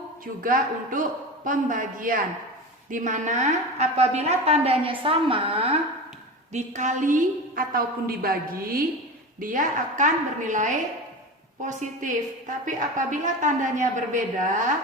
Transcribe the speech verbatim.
juga untuk pembagian. Dimana apabila tandanya sama, dikali ataupun dibagi, dia akan bernilai positif. Tapi apabila tandanya berbeda,